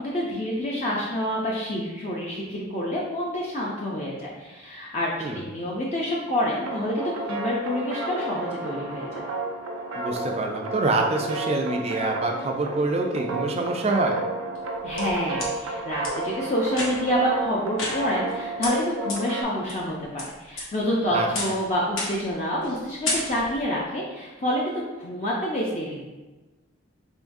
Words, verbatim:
অন্তত ধীরে ধীরে শ্বাস নেওয়া বা শরীর শিথিল করলে মনটা শান্ত হয়ে যায়। আর যদি নিয়মিত এসব করেন তাহলে কিন্তু ঘুমের পরিবেশটাও সহজে তৈরি হয়ে যায়। বুঝতে পারলাম। তো রাতে সোশ্যাল মিডিয়া বা খবর পড়লেও কি কোনো সমস্যা হয়? হ্যাঁ, রাতে যদি সোশ্যাল মিডিয়া বা খবর পড়েন তাহলে কিন্তু ঘুমের সমস্যা হতে পারে। নতুন তথ্য আচ্ছা। বা উত্তেজনা মস্তিষ্ককে জাগিয়ে রাখে, ফলে কিন্তু ঘুমাতে বেশ দেরি